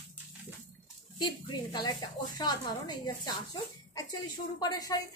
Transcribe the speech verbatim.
Deep green কালারটা অসাধারণ। এই যাচ্ছে আঁচল। অ্যাকচুয়ালি সরু পাড়ের শাড়ি